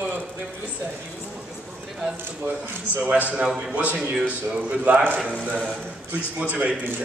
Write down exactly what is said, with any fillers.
So Weston, I'll be watching you, so good luck and uh, please motivate me.